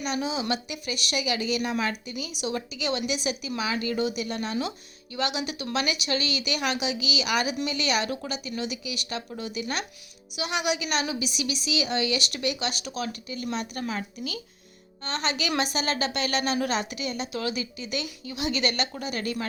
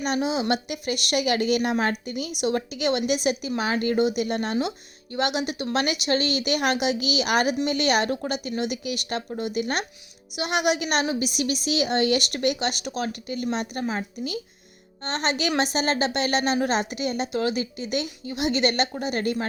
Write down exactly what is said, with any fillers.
ನಾನು ಮತ್ತೆ ಫ್ರೆಶ್ ಆಗಿ ಅಡುಗೆನ ಮಾಡ್ತೀನಿ. ಸೊ ಒಟ್ಟಿಗೆ ಒಂದೇ ಸರ್ತಿ ಮಾಡಿ ಇಡೋದಿಲ್ಲ ನಾನು. ಇವಾಗಂತೂ ತುಂಬಾ ಚಳಿ ಇದೆ, ಹಾಗಾಗಿ ಆರಿದ ಮೇಲೆ ಯಾರೂ ಕೂಡ ತಿನ್ನೋದಕ್ಕೆ ಇಷ್ಟಪಡೋದಿಲ್ಲ. ಸೊ ಹಾಗಾಗಿ ನಾನು ಬಿಸಿ ಬಿಸಿ ಎಷ್ಟು ಬೇಕು ಅಷ್ಟು ಕ್ವಾಂಟಿಟಿಯಲ್ಲಿ ಮಾತ್ರ ಮಾಡ್ತೀನಿ. ಹಾಗೆ ಮಸಾಲ ಡಬ್ಬ ಎಲ್ಲ ನಾನು ರಾತ್ರಿ ಎಲ್ಲ ತೊಳೆದಿಟ್ಟಿದ್ದೆ. ಇವಾಗ ಇದೆಲ್ಲ ಕೂಡ ರೆಡಿ ಮಾಡಿ